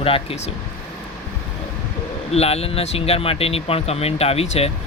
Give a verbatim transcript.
રાખીશું. લાલનના શિંગાર માટેની પણ કમેન્ટ આવી છે